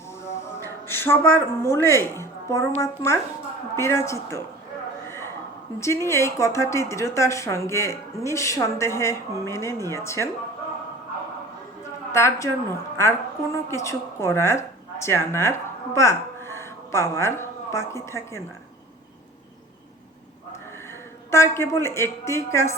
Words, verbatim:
সবার মূলেই পরমাত্মা বিরাজিত, যিনি এই কথাটি দৃঢ়তার সঙ্গে নিঃসন্দেহে মেনে নিয়েছেন, তার জন্য আর কোনো কিছু করার, জানার বা পাওয়ার বাকি থাকে না। তার কেবল একটি কাজ